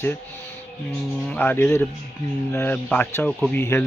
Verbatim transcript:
আর এদের বাচ্চাও খুবই হেলদি।